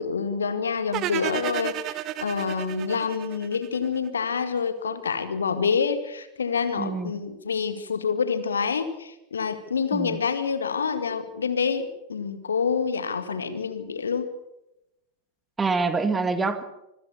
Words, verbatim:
Ừ, dọn nhà dọn cửa rồi ờ, làm linh tinh linh ta rồi con cái thì bỏ bê, thành ra nó ừ, bị phụ thuộc vào điện thoại ấy. Mà mình ừ. không nhận ra cái điều đó là gần đây ừ, cô giáo phản ánh mình biết luôn. À vậy hả, là do